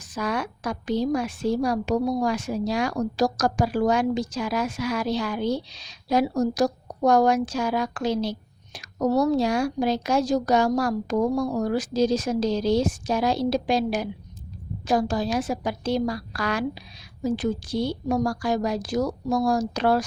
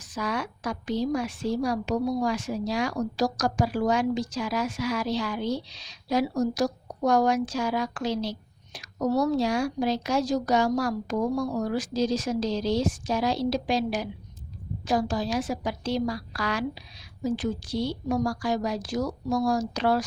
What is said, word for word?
bahasa, tapi masih mampu menguasainya untuk keperluan bicara sehari-hari dan untuk wawancara klinik. Umumnya, mereka juga mampu mengurus diri sendiri secara independen. Contohnya seperti makan, mencuci, memakai baju, mengontrol